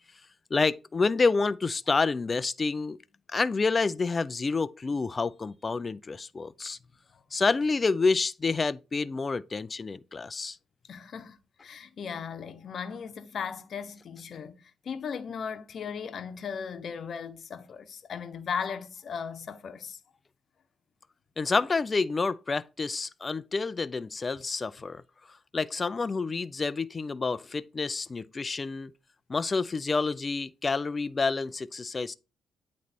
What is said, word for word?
Like when they want to start investing and realize they have zero clue how compound interest works. Suddenly they wish they had paid more attention in class. Yeah, like money is the fastest teacher. People ignore theory until their wealth suffers. I mean, the wallet uh, suffers. And sometimes they ignore practice until they themselves suffer. Like someone who reads everything about fitness, nutrition, muscle physiology, calorie balance, exercise